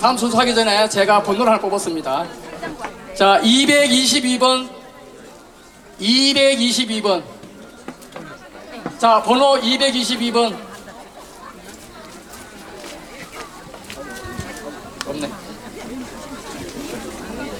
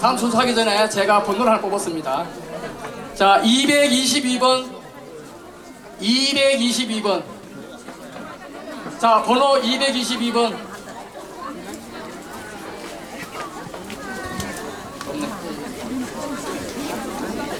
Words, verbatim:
다음 순서 하기 전에 제가 번호를 하나 뽑았습니다. 자, 이백이십이 번, 이백이십이 번. 자, 번호 이백이십이 번. 없네.